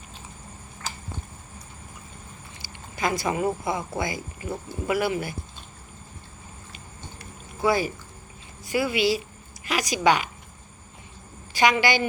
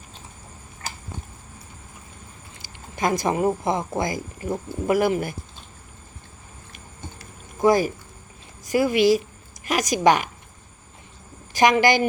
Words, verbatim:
ทานสองลูกพอกล้วยลูกเบิ่มเลยกล้วยซื้อหวีห้าสิบบาทช่างได้